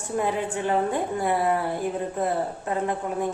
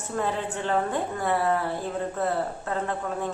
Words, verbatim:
மேரேஜில் வந்து இவருக்கு பிறந்த குழந்தைங்க